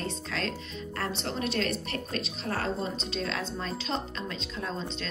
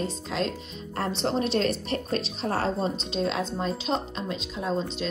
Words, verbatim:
waistcoat. Um, so what I'm going to do is pick which colour I want to do as my top and which colour I want to do